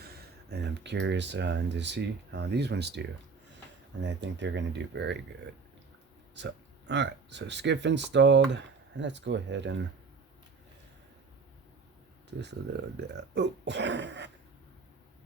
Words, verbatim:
And I'm curious uh, to see how these ones do. And I think they're going to do very good. So, alright, so Skiff installed. And let's go ahead and just a little bit. Oh!